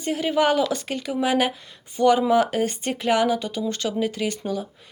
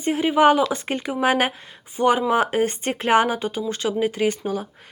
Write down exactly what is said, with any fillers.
зігрівало, оскільки в мене форма стекляна, то тому, щоб не тріснула.